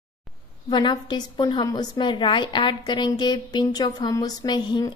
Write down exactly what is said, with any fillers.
one half tea spoon हम उसमें राई ऐड करेंगे, पिंच ऑफ हम उसमें हींग